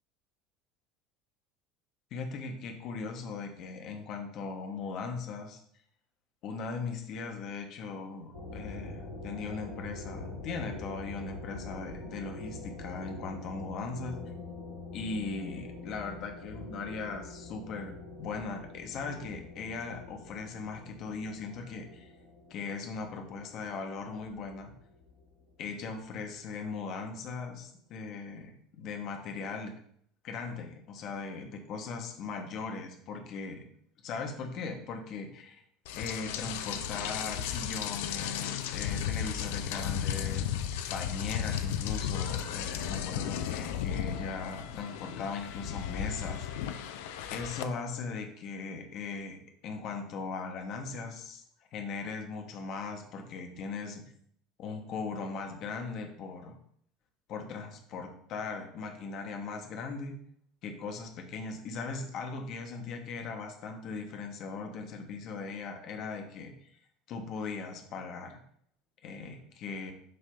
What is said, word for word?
Fíjate que qué curioso de que en cuanto a mudanzas, una de mis tías, de hecho, eh, tenía una empresa, tiene todavía una empresa de, de logística en cuanto a mudanzas y la verdad que es un área súper buena. Eh, Sabes que ella ofrece más que todo y yo siento que, que es una propuesta de valor muy buena. Ella ofrece mudanzas de, de material grande, o sea, de, de cosas mayores, porque, ¿sabes por qué? Porque eh, transportar sillones, eh, televisores grandes, bañeras incluso, eh, me acuerdo que, que ella transportaba incluso mesas. Eso hace de que eh, en cuanto a ganancias generes mucho más porque tienes un cobro más grande por, por transportar maquinaria más grande que cosas pequeñas. Y sabes, algo que yo sentía que era bastante diferenciador del servicio de ella era de que tú podías pagar eh, que